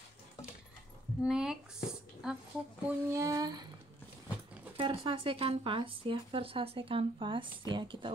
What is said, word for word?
Next, aku punya Versace Canvas ya, Versace Canvas ya, kita